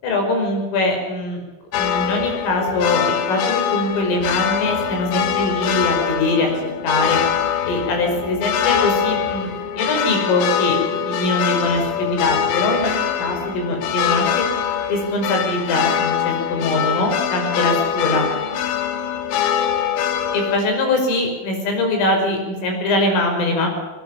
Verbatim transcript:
Però comunque, mhmm, in ogni caso il fatto che comunque le mamme stiano sempre lì a vedere, a cercare e ad essere sempre così mhmm, io non dico che i figli non devono essere guidati, però in ogni caso devo devono anche responsabilizzarsi in un certo modo, no, tramite la scuola. E facendo così, essendo guidati sempre dalle mamme, le mam